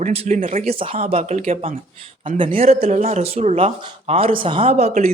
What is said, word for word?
அப்படின்னு சொல்லி நிறைய சஹாபாக்கள் கேட்பாங்க. அந்த நேரத்துலலாம் ரசூலுல்லாஹ் ஆறு சஹாபாக்கள்